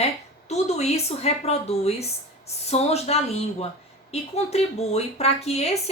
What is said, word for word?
né? Tudo isso reproduz sons da língua e contribui para que esse